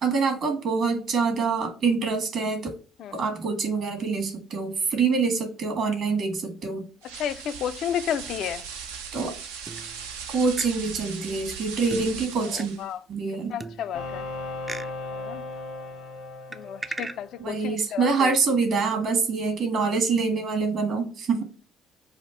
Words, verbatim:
अगर आपका बहुत ज्यादा इंटरेस्ट है तो हम्म। आप कोचिंग वगैरह भी ले सकते हो, फ्री में ले सकते हो, ऑनलाइन देख सकते हो। अच्छा, इसकी कोचिंग भी चलती है? तो कोचिंग भी चलती है, इसकी ट्रेडिंग की अरे कोचिंग वाह, भी है। कितना अच्छा बात है है ना? तो अच्छी खासी वही, कोचिंग भी मतलब चलाते हर हो। सुविधा है, आप बस ये है कि नॉलेज लेने वाले बनो।